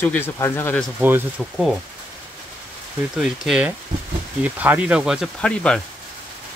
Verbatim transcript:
이쪽에서 반사가 돼서 보여서 좋고, 그리고 또 이렇게 이게 발이라고 하죠. 파리발.